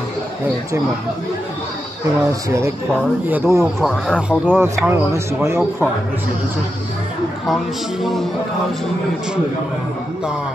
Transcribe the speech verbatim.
还有这面，这面写的款儿也都有款儿，好多藏友们喜欢要款儿的，写的是康熙康熙御赐大。